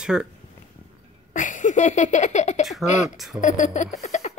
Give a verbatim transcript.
Tur- turtle.